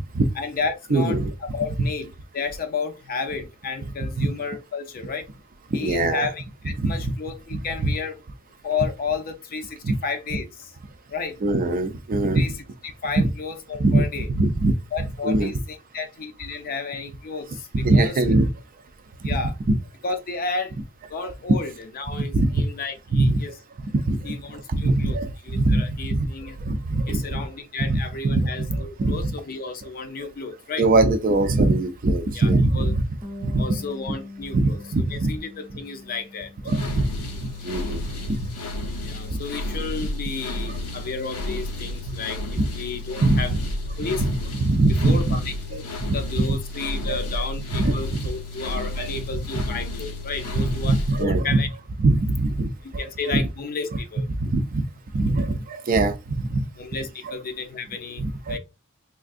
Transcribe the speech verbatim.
And that's not Mhm. about need, that's about habit and consumer culture, right? He's Yeah. having as much clothes he can wear for all the three hundred sixty-five days, right? Mhm. Mhm. three hundred sixty-five clothes for per day. But what he's Mhm. saying that he didn't have any clothes because he, yeah, because they had gone old. Now it seems like he is he wants new clothes. He is uh, he is seeing his surrounding that everyone has new clothes, so he also want new clothes, They right? wanted to also new clothes. Yeah, Yeah. he will also want new clothes. So basically, the thing is like that. Yeah, so we should be aware of these things. Like if we don't have, at least before buying the clothes, we uh, down people those who are unable to buy clothes, right? Those who are, don't have any, you can say like homeless people. Yeah. Homeless people, they didn't have any like